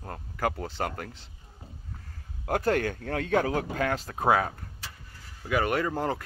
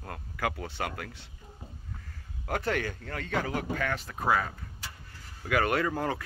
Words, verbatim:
well, a couple of somethings. I'll tell you, you know, you got to look past the crap. We got a later model